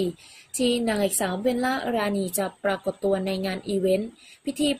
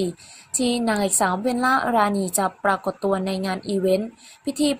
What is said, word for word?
ที่นางเอกสาวเบลล่ารานีจะปรากฏตัวในงานอีเวนต์พิธี